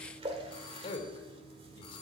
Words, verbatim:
Oh, it's